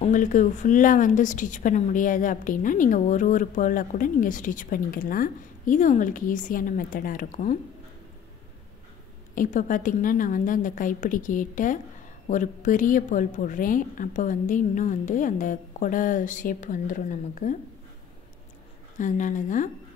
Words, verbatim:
உங்களுக்கு ஃபுல்லாக வந்து ஸ்டிச் பண்ண முடியாது அப்படின்னா நீங்கள் ஒரு ஒரு பேர்லாக கூட நீங்கள் ஸ்டிச் பண்ணிக்கலாம். இது உங்களுக்கு ஈஸியான மெத்தடாக இருக்கும். இப்போ பார்த்திங்கன்னா நான் வந்து அந்த கைப்பிடி கேட்ட ஒரு பெரிய பேர்ல் போடுறேன். அப்போ வந்து இன்னும் வந்து அந்த கொடை ஷேப் வந்துடும் நமக்கு. அதனால தான்